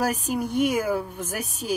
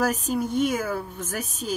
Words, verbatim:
семьи в засее.